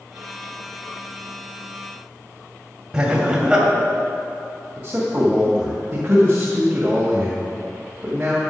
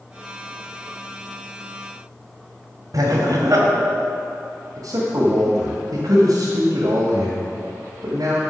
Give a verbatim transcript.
Except for Walter, he could have scooted all in, but now